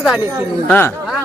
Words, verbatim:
हा